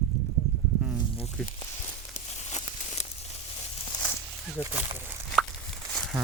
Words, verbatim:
Okay. हां